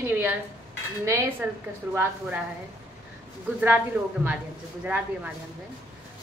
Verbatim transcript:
new year, नए साल का शुरुआत हो रहा है गुजराती लोगों के माध्यम से गुजराती के माध्यम से